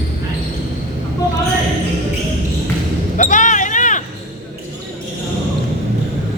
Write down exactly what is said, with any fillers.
Baba, ayun na!